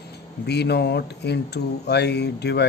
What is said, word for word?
B naught into I divided